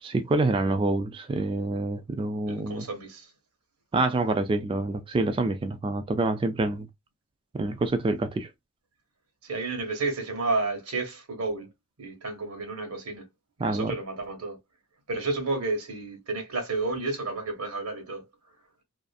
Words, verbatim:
Sí, ¿cuáles eran los Ghouls? Eh, Como lo- zombies. Ah, ya me acuerdo, sí, los, los- sí, los zombies que nos ah, tocaban siempre en, en el coso este del castillo. Sí, hay un N P C que se llamaba el Chef Ghoul y están como que en una cocina. Y Ah, nosotros God. lo matamos todo. Pero yo supongo que si tenés clase de Ghoul y eso, capaz que podés hablar y todo.